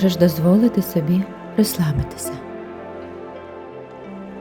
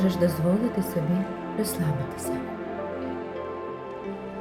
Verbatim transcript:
можеш дозволити собі розслабитися.